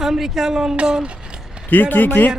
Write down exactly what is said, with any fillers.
America, London. কি কি কি